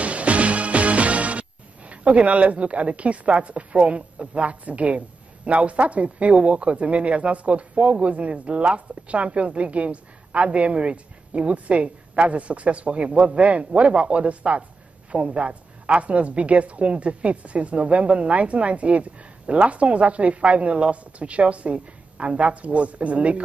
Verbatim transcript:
Okay, now let's look at the key stats from that game. Now, we'll start with Theo Walcott. I mean, he has now scored four goals in his last Champions League games at the Emirates. You would say that's a success for him. But then, what about other stats from that? Arsenal's biggest home defeat since November nineteen ninety-eight. The last one was actually a five nil loss to Chelsea, and that was in the league.